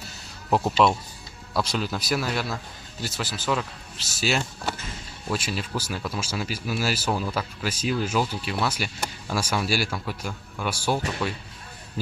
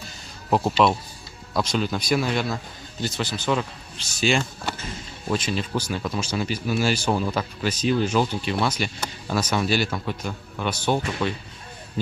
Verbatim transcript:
покупал абсолютно все, наверное. тридцать восемь сорок. Все очень невкусные, потому что нарисованы вот так красивые, желтенькие в масле. А на самом деле там какой-то рассол такой